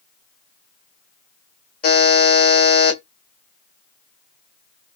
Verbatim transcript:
(no speech)